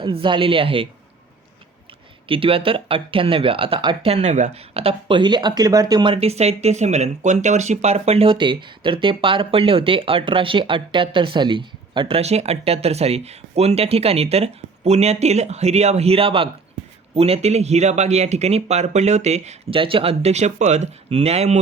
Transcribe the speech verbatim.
झालेली आहे. कितव्या तर अठ्ठ्याण्णव्या. आता अठ्ठ्याण्णव्या आता पहिले अखिल भारतीय मराठी साहित्य संमेलन कोणत्या वर्षी पार पडले होते तर ते पार पडले होते अठराशे अठ्ठ्याहत्तर साली. अठराशे अठ्ठ्याहत्तर साली कोणत्या ठिकाणी तर पुण्यातील हिरा हिराबाग पुण्यातील हिराबाग या ठिकाणी पार पडले होते, ज्याचे अध्यक्षपद न्यायमूर्ती